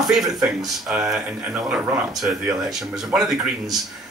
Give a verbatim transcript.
favourite things uh, in, in the run-up to the election was that one of the Greens